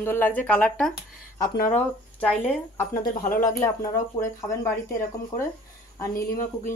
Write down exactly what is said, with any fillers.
সুন্দর লাগছে কালারটা। আপনারাও চাইলে আপনাদের ভালো লাগলে আপনারাও করে খাবেন বাড়িতে এরকম করে। আর নীলিমা কুকিং